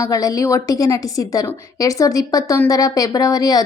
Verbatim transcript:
ಗಳಲ್ಲಿ ಒಟ್ಟಿಗೆ ನಟಿಸಿದ್ದರು. ಎರಡ್ ಸಾವಿರದ ಇಪ್ಪತ್ತೊಂದರ ಫೆಬ್ರವರಿ